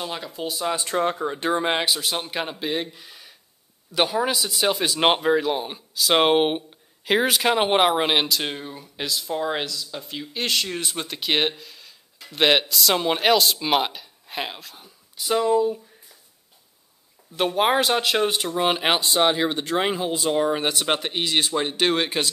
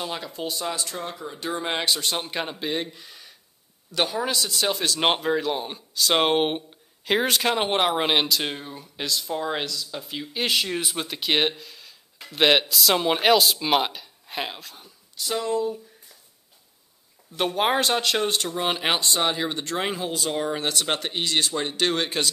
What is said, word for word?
on like a full-size truck or a Duramax or something kind of big, the harness itself is not very long. So here's kind of what I run into as far as a few issues with the kit that someone else might have. So the wires I chose to run outside here where the drain holes are, that's about the easiest way to do it, because